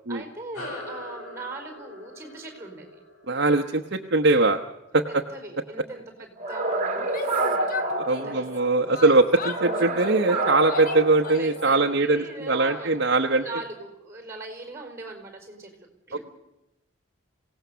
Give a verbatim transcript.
హ్మ్. అయితే ఆహ్, నాలుగు చింత చెట్లుండేవి. నాలుగు చింత చెట్లుండేవా? పెద్దవి. ఇంతింత పెద్ద ముక్కలు ఉండేవన్నమాట. అమ్మమ్మో! అసలు ఒక్క చింత చెట్టు ఉంటేనే చాలా పెద్దగా ఉంటుంది. చాలా ఉండేసరికి నీడనిస్తుంది. ఆ! అలాంటివి నాలుగు అంటే నాలుగు ఇలా లైన్‌గా ఉండేవన్నమాట చింత చెట్లు. ఓక్